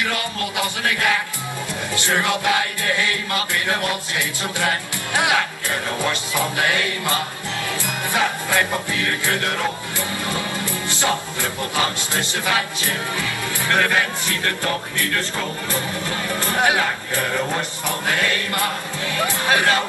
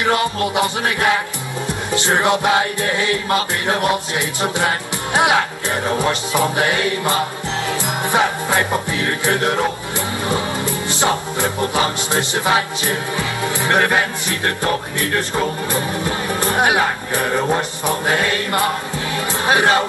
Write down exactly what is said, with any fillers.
Rammelt als een gek. Ze gaat bij de HEMA binnen, want ze heeft zo'n trek. Een lekkere worst van de HEMA. Vet, vrij papiertje erop. Zat druppelt langs tussen vetje. De mens ziet het toch niet, dus kom. Een lekkere worst van de HEMA.